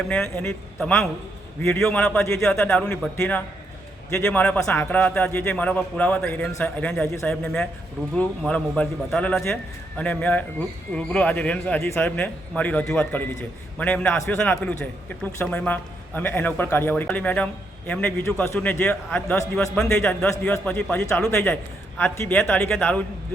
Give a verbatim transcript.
એમને એની તમામ વિડીયો મારા પાસે જે જે હતા દારૂની ભઠ્ઠીના જે જે મારા પાસે આંકડા હતા, જે જે મારા પાસે પુરાવા હતા, રેન્જ રેન્જ આઈજી સાહેબને મેં રૂબરૂ મારા મોબાઈલથી બતાવેલા છે અને મેં રૂબરૂ આજે રેન્જ આઈજી સાહેબને મારી રજૂઆત કરેલી છે. મને એમને આશ્વાસન આપેલું છે કે ટૂંક સમયમાં અમે એના ઉપર કાર્યવાહી કરી. મેડમ એમને બીજું કશું ને જે આ દસ દિવસ બંધ થઈ જાય, દસ દિવસ પછી પછી ચાલુ થઈ જાય. આજથી બે તારીખે દારૂ